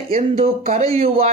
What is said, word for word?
ಎಂದು ಕರೆಯುವ